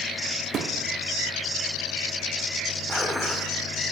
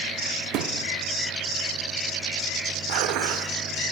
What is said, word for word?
(no speech)